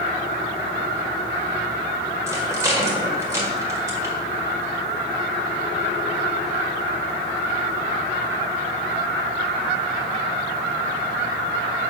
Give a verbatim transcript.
(no speech)